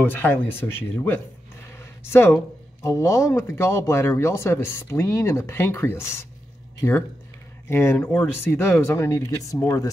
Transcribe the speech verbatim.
it's highly associated with. So, along with the gallbladder, we also have a spleen and a pancreas here. And in order to see those, I'm going to need to get some more of this